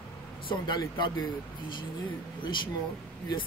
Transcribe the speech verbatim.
sont dans l'État de Virginie, Richmond, U S